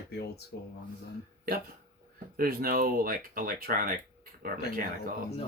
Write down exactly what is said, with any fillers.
the old school ones then. Yep. There's no like electronic or mechanical. No.